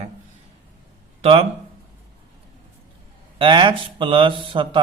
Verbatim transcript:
तब x plus सत्ताईस